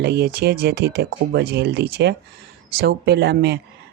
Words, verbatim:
લઈએ છીએ, જેથી તે ખૂબ જ હેલ્ધી છે. સૌ પહેલાં મેં